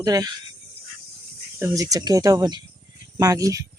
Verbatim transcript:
ꯍꯧꯖꯤꯛ ꯆꯠꯀꯦ ꯇꯧꯕꯅꯤ ꯃꯥꯒꯤ